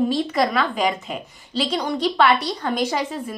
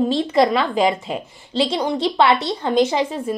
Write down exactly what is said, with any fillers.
उम्मीद करना व्यर्थ है, लेकिन उनकी पार्टी हमेशा इसे